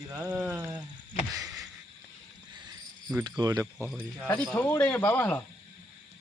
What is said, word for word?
Good God, Paul. Tadi thode bawa lah.